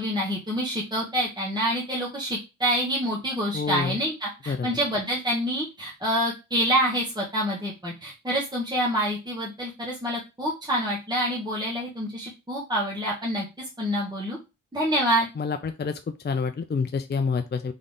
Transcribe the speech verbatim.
नाही. तुम्ही शिकवताय त्यांना आणि ते लोकं शिकताय ही मोठी गोष्ट आहे, हो. नाही का? बरोबर. म्हणजे बदल त्यांनी अ, केला आहे स्वतःमध्ये पण. खरंच तुमच्या या माहितीबद्दल खरंच मला खूप छान वाटलं आणि बोलायलाही तुमच्याशी खूप आवडलं. आपण नक्कीच पुन्हा बोलू. धन्यवाद. मला पण खरंच खूप छान वाटलं तुमच्याशी या महत्त्वाच्या